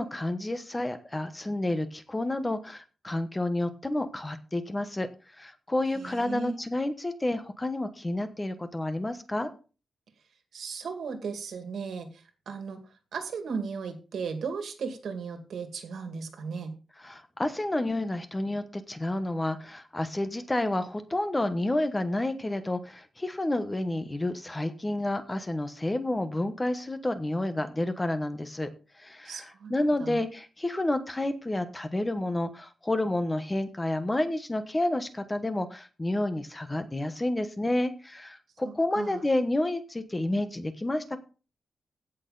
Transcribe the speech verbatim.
感じやすさやあ住んでいる気候など、環境によっても変わっていきます。こういう体のへえ。違いについて他にも気になっていることはありますか？そうですね。あの、汗の匂いってどうして人によって違うんですかね？汗の匂いが人によって違うのは、汗自体はほとんど匂いがないけれど、皮膚の上にいる細菌が汗の成分を分解すると匂いが出るからなんです。そうななんだ。ので、皮膚のタイプや食べるもの、ホルモンの変化や毎日のケアの仕方でも匂いに差が出やすいんですね。こそっこまでか。で匂いについてイメージできました